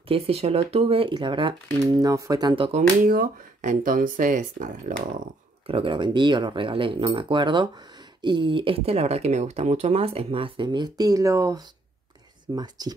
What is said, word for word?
que ese yo lo tuve y la verdad no fue tanto conmigo. Entonces, nada, lo, creo que lo vendí o lo regalé, no me acuerdo. Y este la verdad que me gusta mucho más, es más de mi estilo, es más chic,